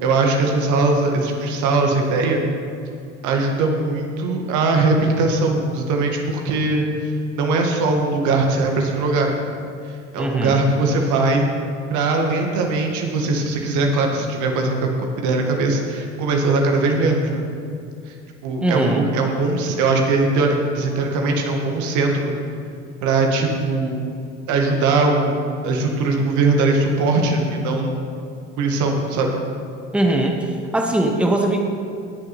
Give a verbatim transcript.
Eu acho que essas salas, esse tipo de sala, essa ideia, ajuda muito a reabilitação, justamente porque não é só um lugar que você vai para se drogar. É um uhum. lugar que você vai para lentamente, você, se você quiser, claro, se tiver mais uma ideia na cabeça, começar a dar cada vez menos. Tipo, uhum. é, um, é um bom, eu acho que teoricamente é um bom centro para tipo, ajudar o, as estruturas do governo a darem suporte e não punição, sabe? Uhum. Assim, eu vou saber